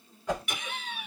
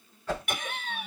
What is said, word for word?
(no speech)